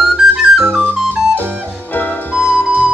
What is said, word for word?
(no speech)